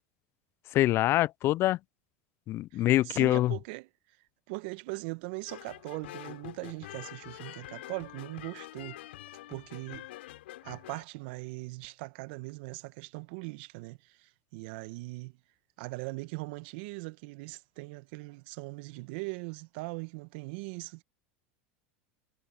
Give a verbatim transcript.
sei lá, toda meio que Sim, é eu. porque, porque, tipo assim, eu também sou católico, né? Muita gente que assistiu o filme que é católico não gostou, porque a parte mais destacada mesmo é essa questão política, né? E aí a galera meio que romantiza que eles têm aquele, são homens de Deus e tal, e que não tem isso,